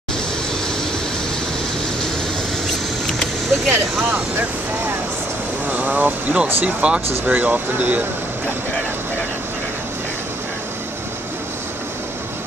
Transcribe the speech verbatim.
Look at it hop, they're fast. Well, you don't see foxes very often, do you?